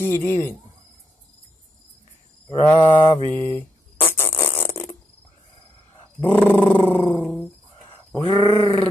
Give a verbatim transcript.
Kidding. Robbie. Brrr. Brrr.